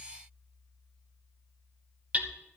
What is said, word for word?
(no speech)